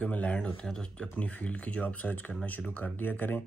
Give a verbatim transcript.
में लैंड होते हैं तो अपनी फील्ड की जॉब सर्च करना शुरू कर दिया करें।